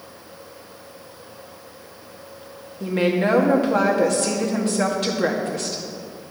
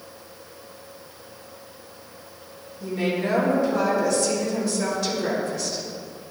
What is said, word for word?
He made no reply, but seated himself to breakfast.